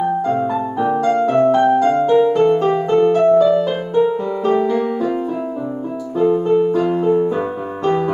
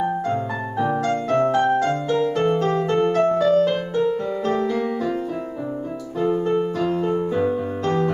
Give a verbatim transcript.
(no speech)